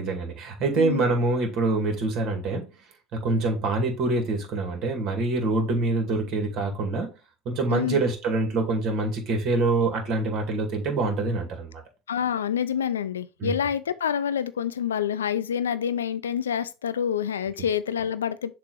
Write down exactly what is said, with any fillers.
నిజంగానే. అయితే మనము ఇప్పుడు మీరు చూసారంటే ఆహ్, కొంచెం పానీపూరియే తీసుకున్నామంటే మరీ రోడ్డు మీద దొరికేది కాకుండా కొంచెం మంచి హ్మ్. రెస్టారెంట్‌లో, కొంచెం మంచి కెఫేలో అట్లాంటి వాటిల్లో తింటే బావుంటది అని అంటారనమాట. ఆ! నిజమేనండి. ఇలా హుహు. అయితే పర్వాలేదు. కొంచెం వాళ్ళు హైజీన్ అది మెయింటైన్ చేస్తారు. హె చేతులు ఎలా పడితే